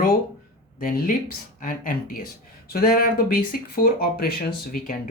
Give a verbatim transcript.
row, then lips and empties. So there are the basic four operations we can do.